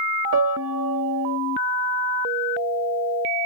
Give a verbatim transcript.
(no speech)